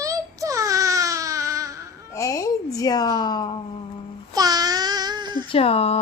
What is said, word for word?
এই যা যা